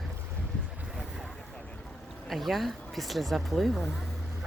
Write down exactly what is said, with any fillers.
А я після запливу